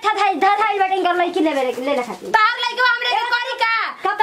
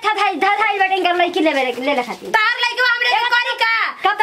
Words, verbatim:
था था था था बटन कर लई कि ले ले ले खाती तार लई के हमरे के करी का